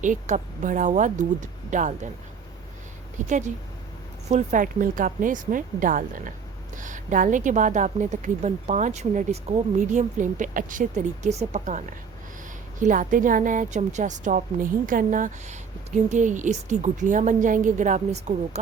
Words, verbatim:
एक कप भरा हुआ दूध डाल देना। ठीक है जी, फुल फैट मिल्क आपने इसमें डाल देना। डालने के बाद आपने तकरीबन पाँच मिनट इसको मीडियम फ्लेम पे अच्छे तरीके से पकाना है। हिलाते जाना है, चमचा स्टॉप नहीं करना क्योंकि इसकी गुठलियाँ बन जाएंगी अगर आपने इसको रोका।